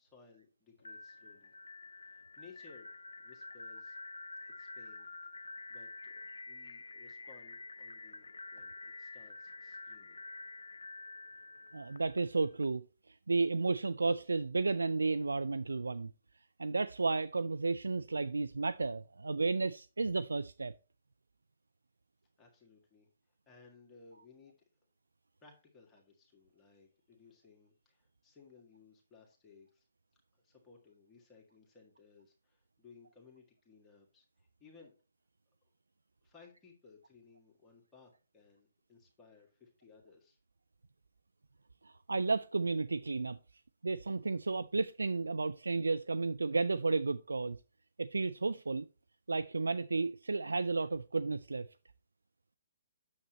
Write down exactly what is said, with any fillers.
Soil degrades slowly. Nature whispers its pain, but uh, we respond only when it starts screaming. Uh, that is so true. The emotional cost is bigger than the environmental one. And that's why conversations like these matter. Awareness is the first step. Absolutely. And uh, we need practical habits too, like reducing single use plastics, supporting recycling centers, doing community cleanups. Even five people cleaning one park can inspire fifty others. I love community cleanups. There's something so uplifting about strangers coming together for a good cause. It feels hopeful, like humanity still has a lot of goodness left.